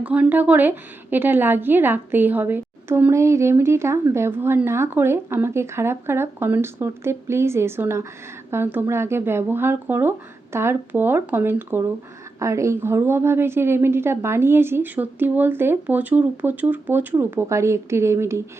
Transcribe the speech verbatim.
ঘন্টা করে এটা লাগিয়ে রাখতেই হবে। তোমরা এই রেমেডিটা ব্যবহার না করে আমাকে খারাপ খারাপ কমেন্টস করতে প্লিজ এসো না, কারণ তোমরা আগে ব্যবহার করো তারপর কমেন্ট করো। আর এই ঘরোয়াভাবে যে রেমেডিটা বানিয়েছি সত্যি বলতে প্রচুর প্রচুর প্রচুর উপকারী একটি রেমেডি।